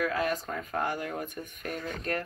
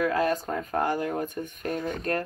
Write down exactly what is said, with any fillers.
I asked my father what's his favorite gift.